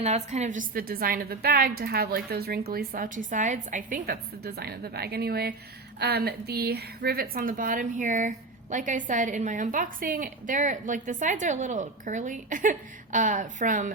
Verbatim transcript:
And that was kind of just the design of the bag, to have like those wrinkly slouchy sides. I think that's the design of the bag anyway. Um, the rivets on the bottom here, like I said in my unboxing, they're like, the sides are a little curly uh, from